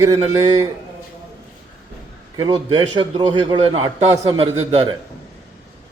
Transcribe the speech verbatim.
ನೀರಿನಲ್ಲಿ ಕೆಲವು ದೇಶದ್ರೋಹಿಗಳೇನು ಅಟ್ಟಹಾಸ ಮೆರೆದಿದ್ದಾರೆ.